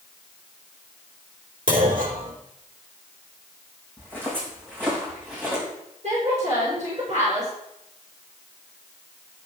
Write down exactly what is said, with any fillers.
Then return to the palace.